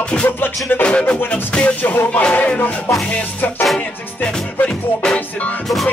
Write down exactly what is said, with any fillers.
Reflection in the mirror when I'm scared, you hold my hand on my hands, touch your hands, extend, ready for a blazing.